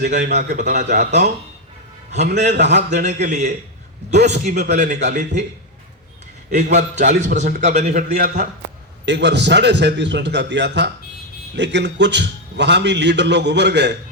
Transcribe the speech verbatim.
जगह मैं आके बताना चाहता हूं, हमने राहत देने के लिए दो स्कीमें पहले निकाली थी। एक बार चालीस परसेंट का बेनिफिट दिया था, एक बार साढ़े सैंतीस परसेंट का दिया था, लेकिन कुछ वहां भी लीडर लोग उभर गए